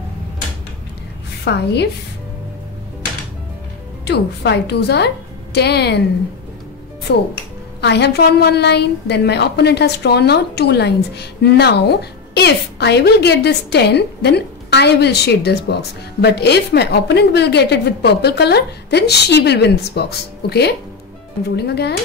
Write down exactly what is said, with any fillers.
five, two. five twos are ten. So I have drawn one line, then my opponent has drawn now two lines. Now if I will get this ten, then I will shade this box. But if my opponent will get it with purple color, then she will win this box. Okay? I'm ruling again.